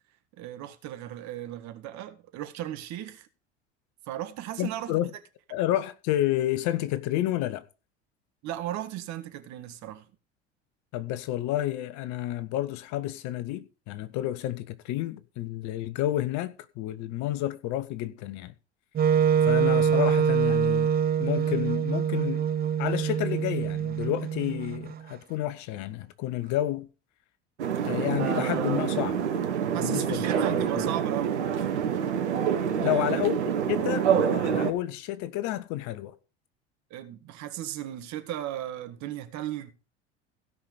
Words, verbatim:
آه، رحت الغر... آه، الغردقه، رحت شرم الشيخ. فرحت حاسس ان انا رحت رحت حتت كتير. رحت سانت كاترين ولا لا؟ لا ما رحتش سانت كاترين الصراحه. طب بس والله انا برضو اصحابي السنه دي يعني طلعوا سانت كاترين، الجو هناك والمنظر خرافي جدا يعني. فانا صراحه يعني ممكن ممكن على الشتاء اللي جاي، يعني دلوقتي هتكون وحشه، يعني هتكون الجو يعني لحد ما صعب حاسس في بالنسبه الشتاء للاصحاب هتبقى الكل. صعبه قوي. لو على اول الشتاء، على اول الشتاء كده هتكون حلوه. حاسس الشتاء الدنيا تلج.